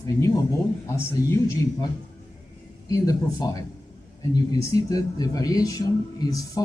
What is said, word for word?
renewable has a huge impact in the profile. And you can see that the variation is far